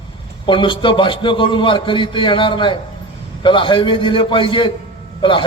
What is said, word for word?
पण नुसतं भाषण करून वारकरी इथे येणार नाही, त्याला हायवे दिले पाहिजेत, त्याला